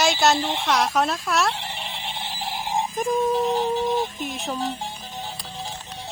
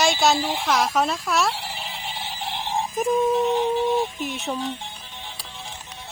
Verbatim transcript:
ใกล้การดูขาเขานะคะดูผีชม